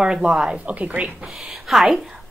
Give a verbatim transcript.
Are live. Okay, great. Hi,